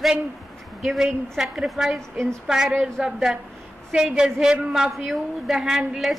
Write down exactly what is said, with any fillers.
Strength-giving sacrifice, inspirers of the sages hymn of you, the handless